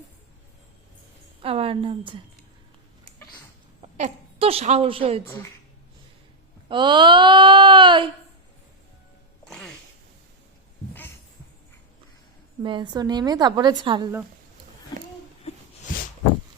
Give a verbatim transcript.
আবার নামছে, এত সাহস হয়েছে। ওই ব্যাস, ও নেমে তারপরে ছাড়লো।